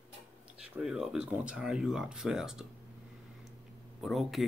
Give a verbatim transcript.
Straight up, it's gonna tire you out faster. But okay.